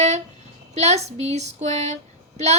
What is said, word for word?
plus B square plus